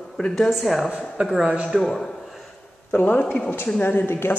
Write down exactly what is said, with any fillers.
but it does have a garage door. But a lot of people turn that into guest